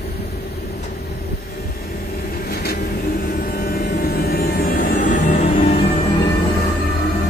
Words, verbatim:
(no speech)